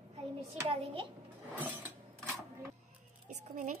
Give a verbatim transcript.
हरी मिर्ची डालेंगे। इसको मैंने